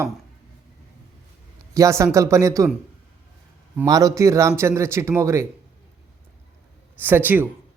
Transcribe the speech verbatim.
या संकल्पनेतून मारुती रामचंद्र चिटमोगरे सचिव